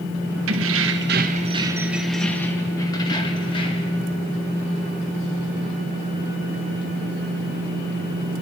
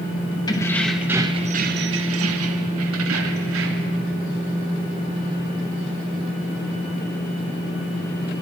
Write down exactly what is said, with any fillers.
(no speech)